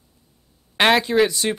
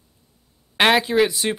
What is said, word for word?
accurate super